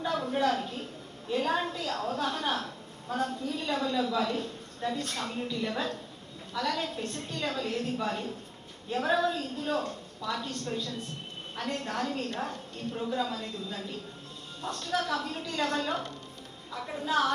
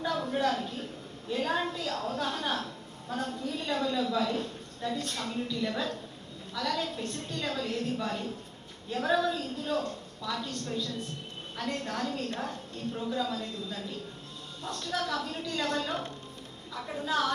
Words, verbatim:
ఉండడానికి ఎలాంటి అవగాహన మనం ఫీల్డ్ లెవెల్లో ఇవ్వాలి, దట్ ఈస్ కమ్యూనిటీ లెవెల్. అలానే ఫెసిలిటీ లెవెల్ ఏది ఇవ్వాలి, ఎవరెవరు ఇందులో పార్టిసిపేషన్స్ అనే దాని మీద ఈ ప్రోగ్రామ్ అనేది ఉందండి. ఫస్ట్గా కమ్యూనిటీ లెవెల్లో అక్కడున్న